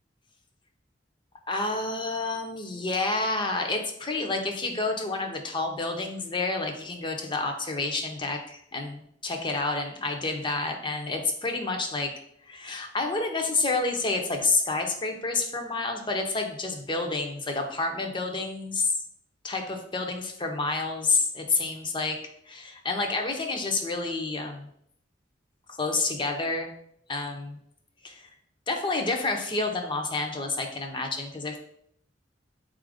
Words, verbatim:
Um, yeah, it's pretty like, if you go to one of the tall buildings there, like, you can go to the observation deck and check it out, and I did that, and it's pretty much like I wouldn't necessarily say it's like skyscrapers for miles, but it's like just buildings, like apartment buildings, type of buildings for miles, it seems like. And like everything is just really um, close together. Um, definitely a different feel than Los Angeles, I can imagine, because if